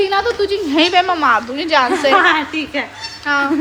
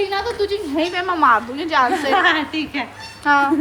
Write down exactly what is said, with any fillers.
ना तो तुझे यहीं पे मैं मार दूंगी जान से। हाँ ठीक है। हाँ